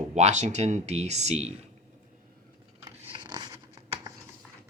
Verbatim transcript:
Washington, D C